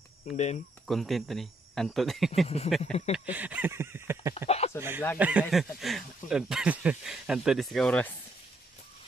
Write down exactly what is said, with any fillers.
And then content ni antot. So naglag guys. Antot di sa oras.